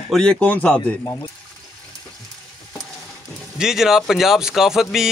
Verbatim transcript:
और ये कौन साहब थे? जी जनाब, पंजाब सकाफत भी